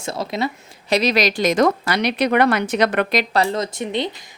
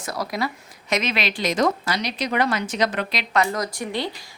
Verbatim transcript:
ఓకేనా, heavy weight లేదు, అన్నిటికీ కూడా మంచిగా బ్రొకెట్ పళ్ళు వచ్చింది.